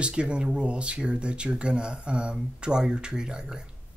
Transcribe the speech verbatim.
Just given the rules here that you're going to um, draw your tree diagram.